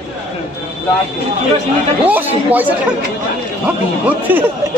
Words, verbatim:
오, পয়সা